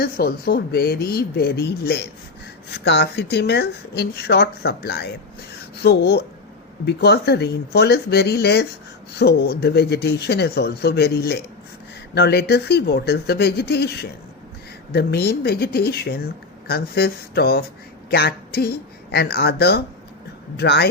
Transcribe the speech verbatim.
is also very, very less. Scarcity means in short supply. So, because the rainfall is very less, so the vegetation is also very less. Now, let us see what is the vegetation. The main vegetation consists of cacti and other dry